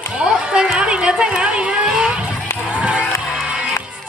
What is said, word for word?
哦，在哪里呢？在哪里呢？